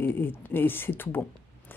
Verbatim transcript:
et, et, et c'est tout bon.